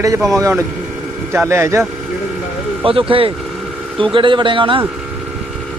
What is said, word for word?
ਕਿਹੜੇ 'ਚ ਪਾਵਾਂਗੇ ਹੁਣ ਚੱਲ ਆਏ 'ਚ ਉਹ ਸੁੱਖੇ ਤੂੰ ਕਿਹੜੇ 'ਚ ਵੜੇਗਾ ਹੁਣ